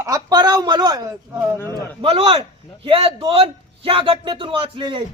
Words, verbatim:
आप्पाराव मलवड मलवड हे दोन या घटनेतून वाचलेले आहेत.